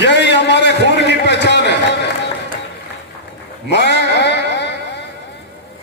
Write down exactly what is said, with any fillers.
यही हमारे खून की पहचान है। मैं